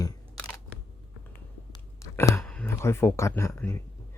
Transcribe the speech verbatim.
ไม่ค่อยโฟกัสนะฮะนี่